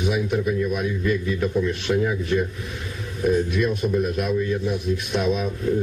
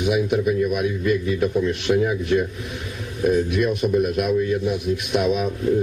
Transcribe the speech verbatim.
Zainterweniowali, wbiegli do pomieszczenia, gdzie dwie osoby leżały, jedna z nich stała.